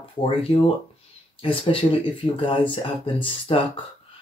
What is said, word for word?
for you, especially if you guys have been stuck